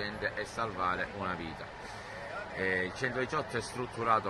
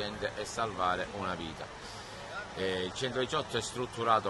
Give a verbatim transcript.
e salvare una vita. Eh, il centodiciotto è strutturato